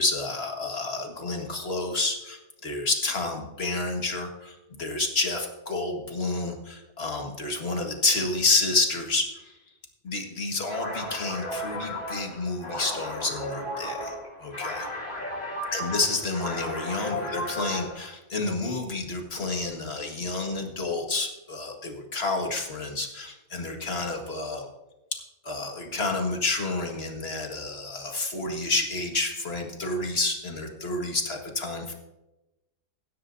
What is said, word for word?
There's uh, uh, Glenn Close, there's Tom Berenger, there's Jeff Goldblum, um, there's one of the Tilly sisters. The, these all became pretty big movie stars in their day. Okay, and this is them when they were younger. They're playing in the movie. They're playing uh, young adults. Uh, they were college friends, and they're kind of uh, uh, they're kind of maturing in that uh, forty-ish age frame, thirties in their thirties type of time